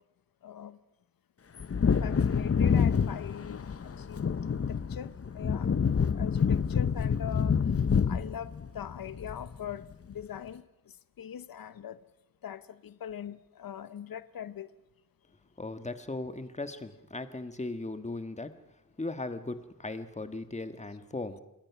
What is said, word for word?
uh, fascinated and by architecture. Yeah, architectures, and uh, I love the idea of a design space and uh, that's a people in uh, interacted with. Oh, that's so interesting. I can see you doing that. You have a good eye for detail and form.